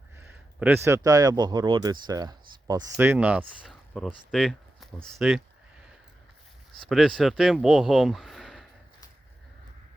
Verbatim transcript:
Пресвятая Богородице, спаси нас, прости, спаси. З Пресвятим Богом